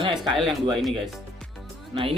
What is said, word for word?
S K L yang dua ini guys. Nah ini